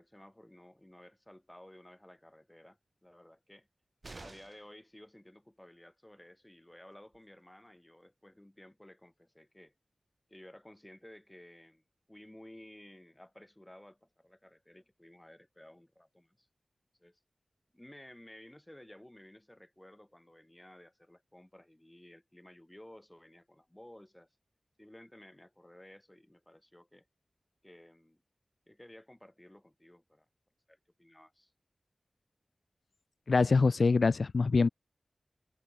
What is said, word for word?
el semáforo y no, y no haber saltado de una vez a la carretera. La verdad es que a día de hoy sigo sintiendo culpabilidad sobre eso y lo he hablado con mi hermana y yo después de un tiempo le confesé que, que yo era consciente de que fui muy apresurado al pasar la carretera y que pudimos haber esperado un rato más. Entonces me, me vino ese déjà vu, me vino ese recuerdo cuando venía de hacer las compras y vi el clima lluvioso, venía con las bolsas. Simplemente me, me acordé de eso y me pareció que, que, que quería compartirlo contigo para, para saber qué opinabas. Gracias, José, gracias más bien